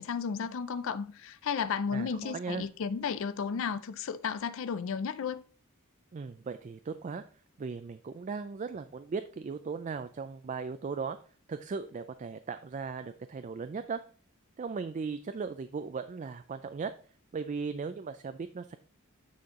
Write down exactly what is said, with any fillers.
sang dùng giao thông công cộng? Hay là bạn muốn À, mình chia khó sẻ ý nha. kiến về yếu tố nào thực sự tạo ra thay đổi nhiều nhất luôn? Ừm, vậy thì tốt quá, vì mình cũng đang rất là muốn biết cái yếu tố nào trong ba yếu tố đó thực sự để có thể tạo ra được cái thay đổi lớn nhất đó. Theo mình thì chất lượng dịch vụ vẫn là quan trọng nhất, bởi vì nếu như mà xe buýt nó